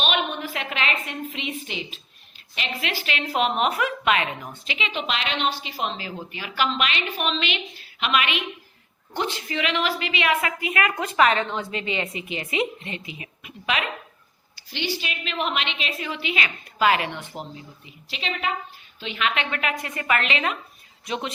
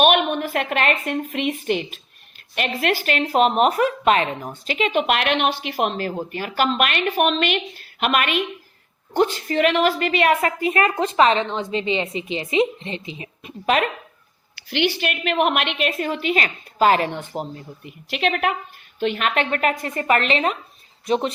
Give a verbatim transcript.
all monosaccharides in free state exist in form of pyranose. ठीक है, तो pyranose की फॉर्म में होती है और combined फॉर्म में हमारी कुछ फ्यूरानोज में भी आ सकती हैं और कुछ पायरानोज में भी ऐसी की ऐसी रहती हैं, पर फ्री स्टेट में वो हमारी कैसी होती हैं, पायरानोज फॉर्म में होती हैं। ठीक है बेटा, तो यहाँ तक बेटा अच्छे से पढ़ लेना। जो कुछ